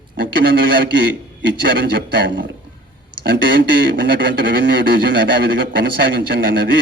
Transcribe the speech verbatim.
ముఖ్యమంత్రి గారికి ఇచ్చారని చెప్తా ఉన్నారు. అంటే ఏంటి, ఉన్నటువంటి రెవెన్యూ డివిజన్ యథావిధిగా కొనసాగించండి అనేది